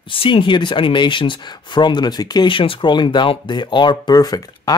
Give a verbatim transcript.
seeing here these animations from the notification scrolling down, they are perfect.